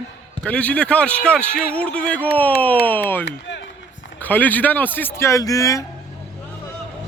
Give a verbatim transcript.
Kaleciyle karşı karşıya vurdu ve gol. Kaleciden asist geldi.